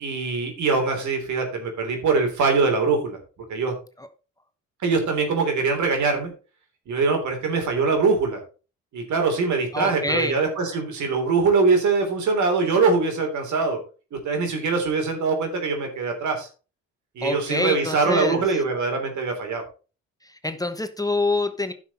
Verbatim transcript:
y, y aún así, fíjate, me perdí por el fallo de la brújula, porque ellos, Oh, ellos también como que querían regañarme. Y yo digo, no, pero es que me falló la brújula. Y claro, sí, me distraje, pero ya okey. después, si, si la brújula hubiese funcionado, yo los hubiese alcanzado. Y ustedes ni siquiera se hubiesen dado cuenta que yo me quedé atrás. Y ellos sí Okey, revisaron la brújula y entonces verdaderamente había fallado. entonces tú tenías